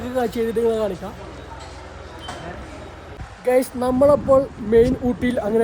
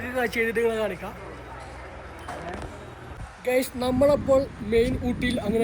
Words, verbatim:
ചെയ്തിട്ട് നിങ്ങൾ കാണിക്കാം ഗൈസ്. നമ്മളപ്പോൾ മെയിൻ ഊട്ടിയിൽ അങ്ങനെ